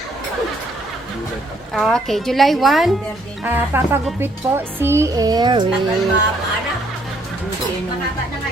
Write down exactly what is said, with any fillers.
Okay, July first, uh, papagupit po si Eric.